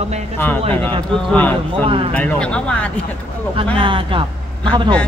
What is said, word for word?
แม่ก็ช่วยในการพูดคุยเมื่อวานอย่างเมื่อวานเนี่ยก็ตลกมากพังงากับนครปฐม